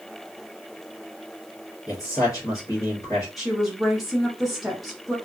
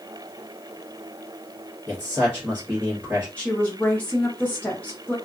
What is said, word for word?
Yet such must be the impression. She was racing up the steps,